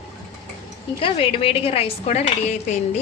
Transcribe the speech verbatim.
ఇంకా వేడివేడిగా రైస్ కూడా రెడీ అయిపోయింది.